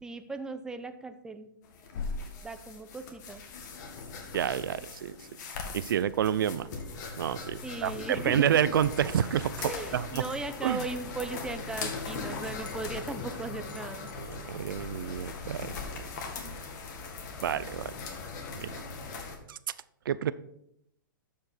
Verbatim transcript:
Sí, pues no sé, la cárcel da como cosita. Ya, ya, sí, sí. Y si es de Colombia más. No, sí. sí. No, depende del contexto que lo pongamos. No, y acá voy un policía en cada esquina, o sea, no podría tampoco hacer nada. Vale, vale. ¿Qué pre